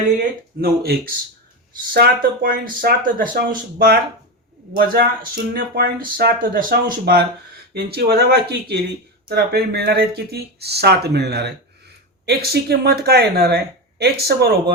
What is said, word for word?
नऊ एक्स. सात पॉईंट सात दशांश बार वजा शून्य पॉईंट सात दशांश बार यांची वजाबाकी केली तर आपल्याला मिळणार आहेत किती? सात मिळणार आहे. एक्स ची किंमत काय येणार आहे? एक्स बरोबर